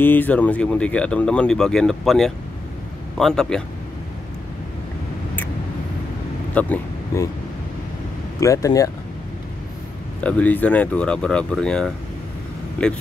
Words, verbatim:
Laser meskipun tiga teman-teman di bagian depan ya, mantap ya, mantap nih, nih kelihatan ya stabilizernya itu, rubber-rubbernya, lip